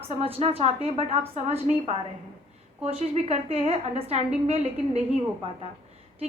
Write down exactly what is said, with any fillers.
समझना चाहते हैं बट आप समझ नहीं पा रहे हैं, कोशिश भी करते हैं अंडरस्टैंडिंग में लेकिन नहीं हो पाता।